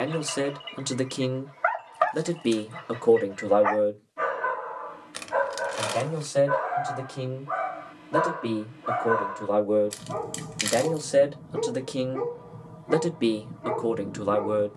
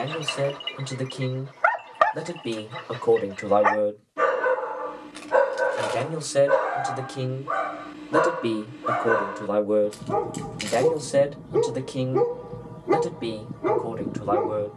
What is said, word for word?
Daniel said unto the king, Let it be according to thy word. And Daniel said unto the king, Let it be according to thy word. And Daniel said unto the king, Let it be according to thy word.